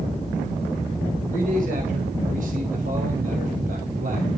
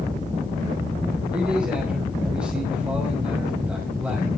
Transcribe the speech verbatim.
Three days after, I received the following letter from Doctor Black.